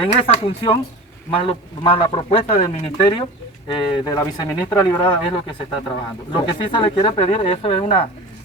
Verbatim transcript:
En esa función, más, lo, más la propuesta del Ministerio, eh, de la viceministra Librada, es lo que se está trabajando. Lo que sí se le quiere pedir, eso es una